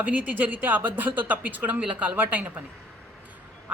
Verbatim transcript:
అవినీతి జరిగితే అబద్ధాలతో తప్పించుకోవడం వీళ్ళకి అలవాటైన పని.